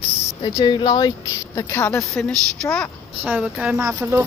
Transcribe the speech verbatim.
They do like the Calla Finistrat, so we're going to have a look